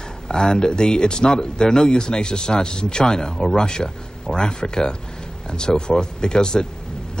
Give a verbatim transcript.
And the, it's not, there are no euthanasia societies in China or Russia or Africa and so forth, because the,